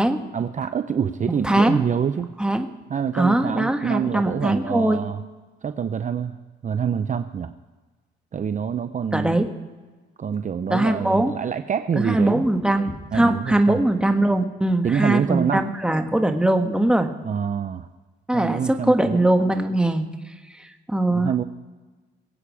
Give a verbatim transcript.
tháng. À, một tháng ớt ủi thế thì tháng nhiều chứ. Tháng. Đó, đó hai phần trăm một tháng thôi. Chắc tầm gần hai mươi gần hai mươi phần trăm nhỉ? Tại vì nó nó còn cỡ đấy. Còn kiểu nó hai mươi bốn lãi lãi kép như gì hai mươi bốn phần trăm. Không, hai mươi bốn phần trăm luôn. Ừ, hai mươi bốn phần trăm là cố định luôn, đúng rồi. À, đó là lãi suất cố định luôn bên ngân hàng. Ờ,